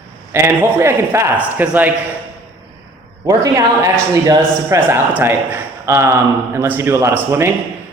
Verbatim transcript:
And hopefully I can fast, because like working out actually does suppress appetite, um, unless you do a lot of swimming.